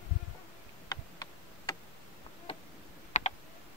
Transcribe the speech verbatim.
(no speech)